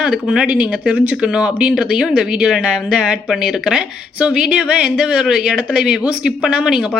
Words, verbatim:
அதுக்கு முன்னாடி நீங்கள் தெரிஞ்சுக்கணும் அப்படின்றதையும் இந்த வீடியோவில் நான் வந்து ஆட் பண்ணியிருக்கிறேன். ஸோ வீடியோவை எந்த ஒரு இடத்துலையுமே ஸ்கிப் பண்ணாமல் நீங்கள்